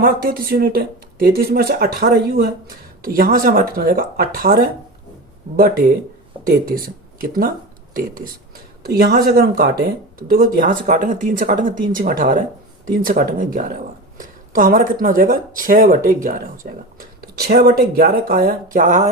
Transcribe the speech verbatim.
हमारा तैंतीस यूनिट है, तैंतीस में से अठारह यू है, तो यहां से हमारा कितना जाएगा अठारह बटे तैंतीस, कितना तैंतीस। तो यहां से अगर हम काटें तो देखो यहां से काटेंगे, तीन से काटेंगे, तीन से अठारह, तीन से काटेंगे ग्यारह बार, तो हमारा कितना हो जाएगा छह बटे ग्यारह हो जाएगा। तो छह बटे ग्यारह का आया क्या आया